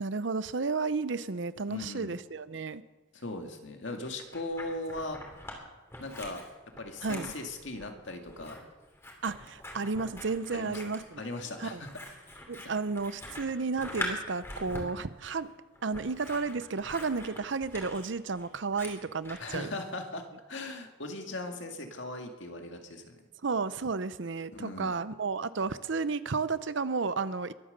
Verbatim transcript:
なるほど。それはいいですね。う楽しいでん。すよね。そうですね。だから女子校は、なんか、やっぱりはい。先生好きになったりとか、あ、あります。全ありました。然あります。ありました。はい。あの、普通に、なんて言うんですか、こう、は、あの、言い方悪いですけど、歯が抜けてハゲてるおじいちゃんも可愛いとかになっちゃう。おじいちゃん先生可愛いって言われがちですよね。そう、そうですね。とか、うん。もう、あとは普通に顔立ちがもう、あの、